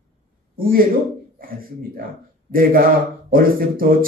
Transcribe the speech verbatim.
의외로 많습니다. 내가 어렸을 때부터